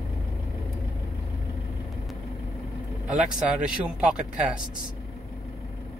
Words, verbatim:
Alexa, resume Pocket Casts.